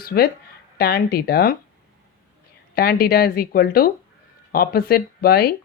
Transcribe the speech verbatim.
with tan theta. Tan theta is equal to opposite by